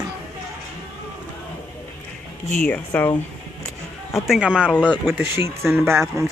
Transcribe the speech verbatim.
yeah, so I think I'm out of luck with the sheets in the bathroom